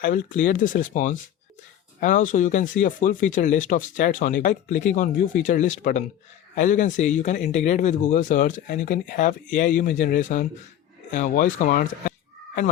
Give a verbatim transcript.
I will clear this response. And also you can see a full feature list of Chatsonic by clicking on view feature list button. As you can see, you can integrate with Google search and you can have A I image generation, uh, voice commands